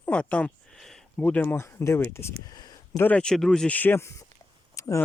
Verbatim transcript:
Ну, а там будемо дивитись. До речі, друзі, ще